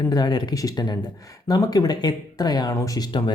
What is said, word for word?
അതിൻ്റെ താഴെ ഇറക്കി ശിഷ്ടൻ രണ്ട്. നമുക്കിവിടെ എത്രയാണോ ശിഷ്ടം